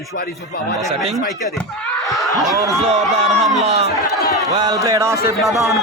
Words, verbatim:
Setting. Zordan hamla. Well played Asif Nadan.